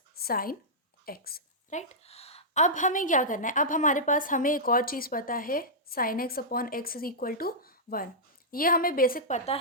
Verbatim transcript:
Sine x, right. अब हमें क्या करना है, अब हमारे पास हमें एक और चीज़ पता है, sine x upon x is equal to one. ये हमें बेसिक पता